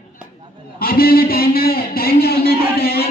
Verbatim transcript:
अभी time time